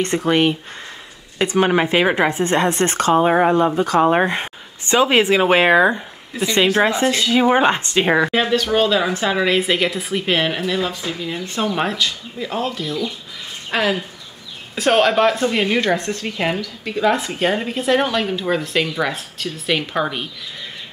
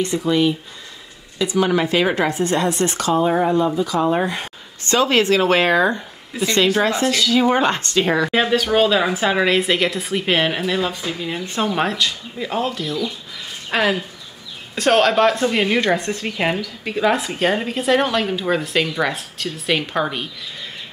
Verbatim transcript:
Basically, it's one of my favorite dresses. It has this collar. I love the collar. Sophie is gonna wear the, the same dress that she wore last year. We have this rule that on Saturdays they get to sleep in, and they love sleeping in so much. We all do. And so I bought Sophie a new dress this weekend, last weekend, because I don't like them to wear the same dress to the same party.